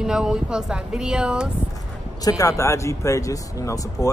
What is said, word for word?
You know, when we post our videos. Check out the I G pages, you know, support.